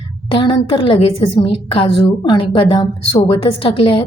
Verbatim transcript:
त्यानंतर लगेचच मी काजू आणि बदाम सोबतच टाकले आहेत.